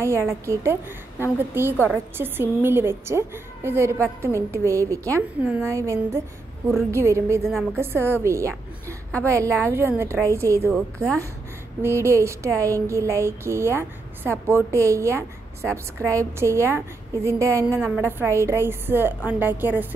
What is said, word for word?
ഇളക്കിയിട്ട് നമുക്ക് തീ കുറച്ച് സിമ്മിൽ വെച്ച് ഇതൊരു പത്ത് മിനിറ്റ് വേവിക്കാം. നന്നായി വെന്ത് കുറുകി വരുമ്പോൾ ഇത് നമുക്ക് സെർവ് ചെയ്യാം. അപ്പോൾ എല്ലാവരും ഒന്ന് ട്രൈ ചെയ്ത് നോക്കുക. വീഡിയോ ഇഷ്ടമായെങ്കിൽ ലൈക്ക് ചെയ്യുക, സപ്പോർട്ട് ചെയ്യുക, സബ്സ്ക്രൈബ് ചെയ്യുക. ഇതിൻ്റെ തന്നെ നമ്മുടെ ഫ്രൈഡ് റൈസ് ഉണ്ടാക്കിയ റെസിപ്പി